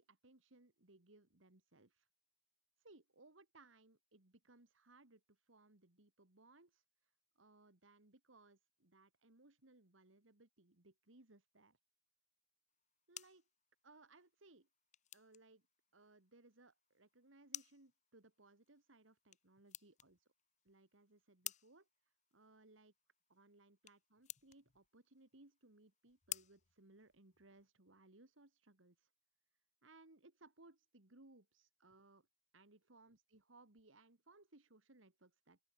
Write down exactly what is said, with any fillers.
attention they give themselves. See, over time, it becomes harder to form the deeper bonds uh, than because that emotional vulnerability decreases there. Like, uh, I would say, uh, like, uh, there is a recognition to the positive side of technology also. Like, as I said before, uh, like online platforms create opportunities to meet people with similar interests, values, or struggles, and it supports the groups uh, and it forms the hobby and forms the social networks that